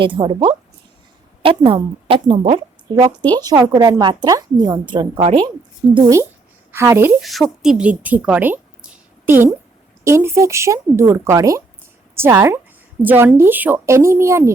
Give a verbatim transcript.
ধরব। এক নম্বর এক নম্বর রক্তে শর্করার মাত্রা নিয়ন্ত্রণ করে। দুই, হাড়ের শক্তি বৃদ্ধি করে। তিন, ইনফেকশন দূর করে। চার, জন্ডিস ও অ্যানিমিয়া